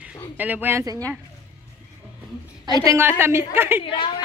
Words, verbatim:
Ya les voy a enseñar. Ahí tengo hasta mis calles.